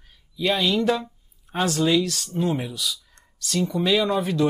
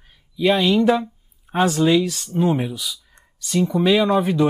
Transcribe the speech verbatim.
E ainda as leis números cinco mil seiscentos e noventa e dois